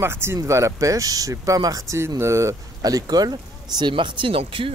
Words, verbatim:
Martine va à la pêche, c'est pas Martine euh, à l'école, c'est Martine en cure.